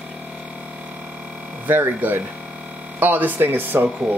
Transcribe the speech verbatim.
Very good. Oh, this thing is so cool.